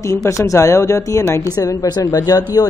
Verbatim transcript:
तीन परसेंट ज़ाया हो जाती है, नाइन्टी सेवन परसेंट बच जाती है और